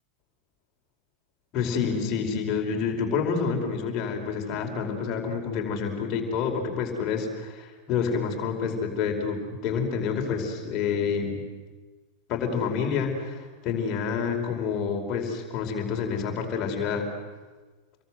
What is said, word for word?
Pues sí, sí, sí, yo, yo, yo, yo por lo menos con el permiso ya pues estaba esperando pues era como confirmación tuya y todo, porque pues tú eres de los que más conoces, pues de, de tu, tengo entendido que pues eh, parte de tu familia tenía como pues conocimientos en esa parte de la ciudad.